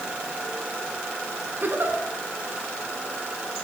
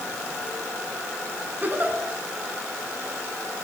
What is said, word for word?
(no speech)